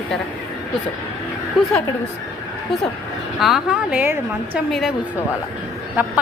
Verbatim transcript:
కూర్చుంటారా? కూర్చో కూర్చో అక్కడ కూర్చో కూర్చో. ఆహా లేదు, మంచం మీదే కూర్చోవాలా తప్ప.